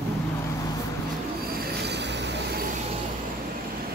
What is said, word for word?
(no speech)